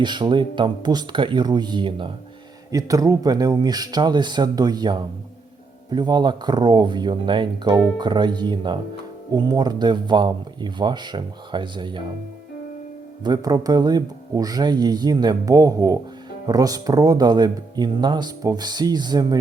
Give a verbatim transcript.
Ішли там пустка і руїна, і трупи не вміщалися до ям. Плювала кров'ю ненька Україна у морди вам і вашим хазяям. Ви пропили б уже її небогу, розпродали б і нас по всій землі.